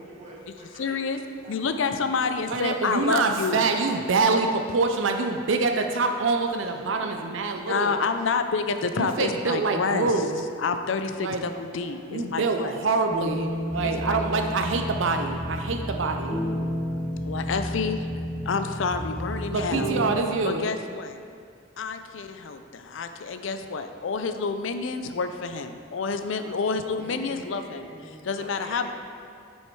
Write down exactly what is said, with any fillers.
Is you serious? You look at somebody and say, I love you. You're not fat. You badly proportioned. Like, you big at the top almost, and at the bottom is mad little. No, I'm not big at the top. It's built like breasts. I'm thirty-six like, double D. It's my built breast. Horribly. Like, I don't like, I hate the body. I hate the body. Well, Effie, I'm sorry. Burn it down. But P T R, this you. But guess what? I can't help that. I can't. And guess what? All his little minions work for him. All his men, all his little minions love him. Doesn't matter how